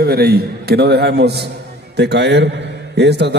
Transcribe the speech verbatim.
Que no dejamos de caer estas